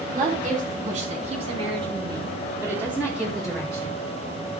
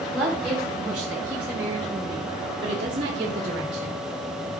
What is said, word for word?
Love gives the push that keeps a marriage moving, but it does not give the direction.